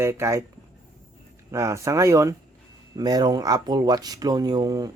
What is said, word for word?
Eh, kahit uh, sa ngayon, merong Apple Watch clone yung